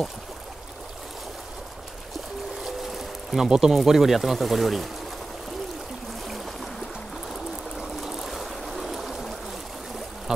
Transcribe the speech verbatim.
今ボトムゴリゴリやってますよ、ゴリゴリ。